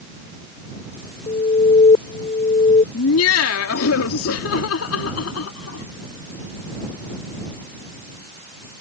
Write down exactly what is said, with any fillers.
Yes.